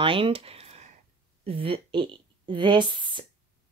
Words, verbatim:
mind, th this